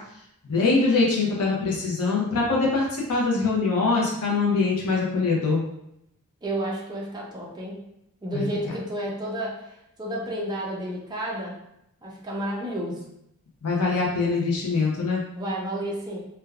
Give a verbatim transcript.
Vem do jeitinho que eu estava precisando para poder participar das reuniões, ficar num ambiente mais acolhedor. Eu acho que vai ficar top, hein. Do Vai jeito que ficar. tu é toda toda prendada, delicada, vai ficar maravilhoso. Vai valer a pena o investimento, né? Vai valer sim.